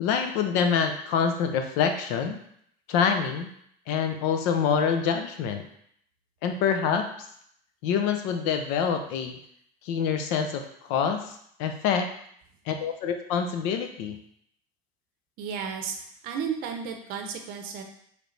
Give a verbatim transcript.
Life would demand constant reflection, planning, and also moral judgment. And perhaps humans would develop a keener sense of cause, effect, and also responsibility. Yes, unintended consequences